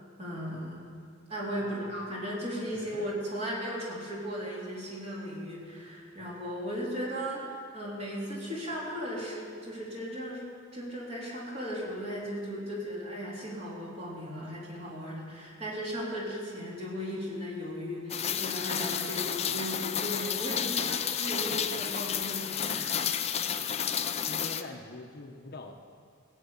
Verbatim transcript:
嗯，哎，我也不知道，反正就是一些我从来没有尝试过的一些新的领域。然后我就觉得，呃，每次去上课的时，就是真正真正在上课的时候，哎，就就就觉得，哎呀，幸好我报名了，还挺好玩儿的。但是上课之前就会一直在犹豫，觉得哎呀，这个这个这个我也不想因为我也不想报名这么难。那现在你就进入辅导